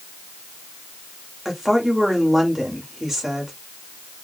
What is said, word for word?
"I thought you were in London," he said.